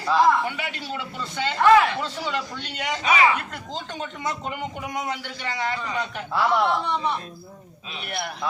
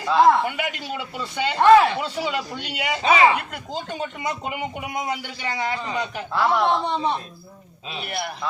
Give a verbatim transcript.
கொண்டாட்டிங்க கூட புருஷன் புருஷனோட பிள்ளைங்க இப்படி கூட்டம் கூட்டமா குடும்பம் குடும்பமா வந்திருக்கிறாங்க ஆட்டம் பார்க்க இல்லையா?